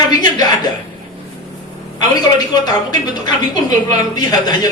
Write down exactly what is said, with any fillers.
Kambingnya nggak ada. Apalagi kalau di kota, mungkin bentuk kambing pun belum pernah lihat, hanya